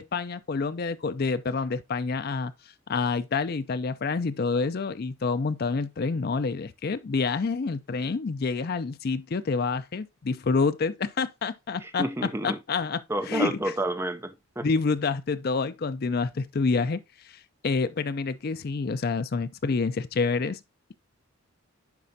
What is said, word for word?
España a Colombia, de, de, perdón, de España a, a Italia, Italia a Francia y todo eso, y todo montado en el tren. No, la idea es que viajes en el tren, llegues al sitio, te bajes, disfrutes. Total, totalmente. Disfrutaste todo y continuaste tu viaje. Eh, pero mira que sí, o sea, son experiencias chéveres.